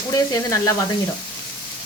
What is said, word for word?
கூடயே சேர்ந்து நல்லா வதங்கிடும்.